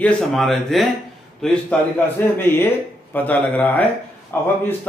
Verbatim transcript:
ये समा रहे थे, तो इस तालिका से हमें ये पता लग रहा है। अब हम इस